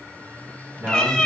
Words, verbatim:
Now